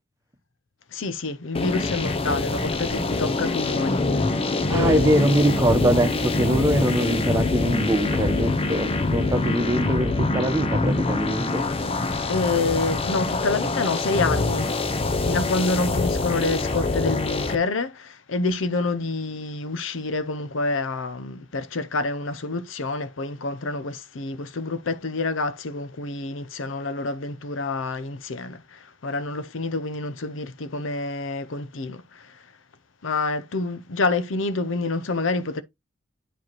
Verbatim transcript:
Sì, sì, il virus è mortale, una volta che ti tocca tu muori. Ah, è vero, mi ricordo adesso che loro erano rintanati in un bunker, giusto? Sono stati lì dentro per tutta la vita praticamente. Ehm, no, tutta la vita no, sei anni, fino a quando non finiscono le scorte del bunker e decidono di uscire comunque a- per cercare una soluzione. Poi incontrano questi- questo gruppetto di ragazzi con cui iniziano la loro avventura insieme. Ora non l'ho finito, quindi non so dirti come continua. Ma tu già l'hai finito, quindi non so, magari potresti